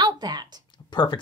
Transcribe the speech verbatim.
without that. Perfect.